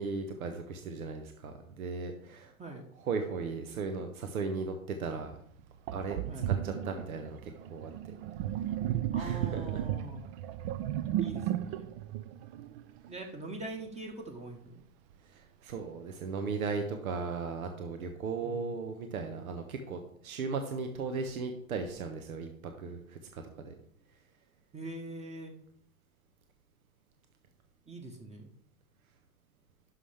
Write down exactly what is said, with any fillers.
とか属してるじゃないですか。で、はい、ほいほいそういうの誘いに乗ってたらあれ使っちゃったみたいなの結構あって、あいいですね。でやっぱ飲み代に消えることが多い。そうですね、飲み代とかあと旅行みたいな、あの結構週末に遠出しに行ったりしちゃうんですよ、いっぱくふつかとかで。へえ、いいですね。